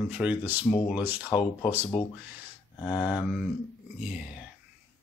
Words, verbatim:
through the smallest hole possible. Um, yeah.